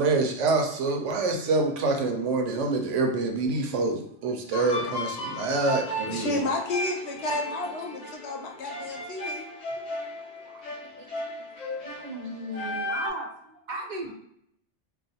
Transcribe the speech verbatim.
Ash out, so why at seven o'clock in the morning? I'm at the Airbnb. These folks upstairs playing some loud. Shit, my kids they came in my room and took out my goddamn T V. Mm, I, I be